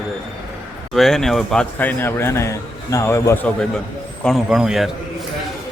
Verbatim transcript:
તો હે ને હવે ભાત ખાઈને આપણે હે ને ના હવે બસ હો ભાઈ બન ઘણું ઘણું યાર